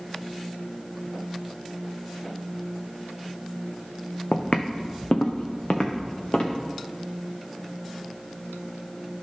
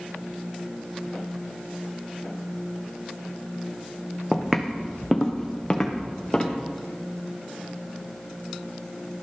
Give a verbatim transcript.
(no speech)